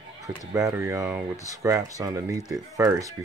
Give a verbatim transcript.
Put the battery on with the scraps underneath it first